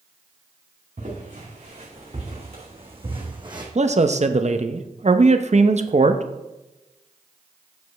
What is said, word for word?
"Bless us," said the lady, "are we at Freeman's Court?"